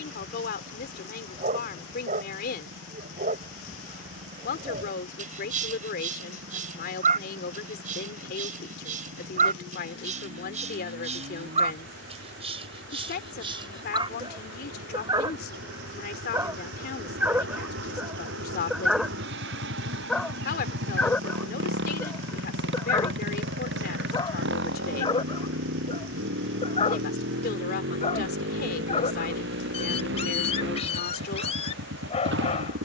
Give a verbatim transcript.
I'll go out to Mister Mangle's farm and bring the mare in." Walter rose with great deliberation, a smile playing over his thin, pale features as he looked quietly from one to the other of his young friends. "He said something about wanting you to drop in soon when I saw him downtown this morning," answered Missus Butler softly. "However, fellows, as the notice stated, we have some very, very important matters to talk over today." They must have filled her up on the dust of hay, he decided, examining the mare's throat and nostrils.